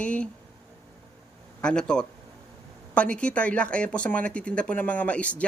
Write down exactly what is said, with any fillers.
ano to, Paniki Tarlac. Ayan po sa mga nagtitinda po ng mga mais dyan.